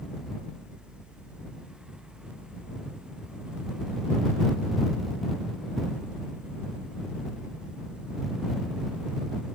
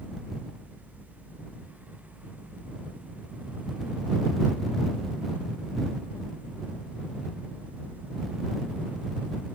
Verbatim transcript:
(no speech)